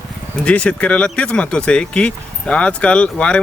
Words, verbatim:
म्हणजे शेतकऱ्याला तेच महत्त्वाचं आहे की आजकाल वारे